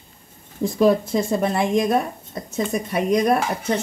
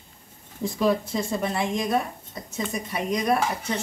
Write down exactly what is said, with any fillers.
इसको अच्छे से बनाइएगा, अच्छे से खाइएगा, अच्छे